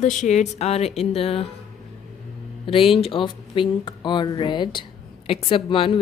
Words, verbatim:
The shades are in the range of pink or red, except one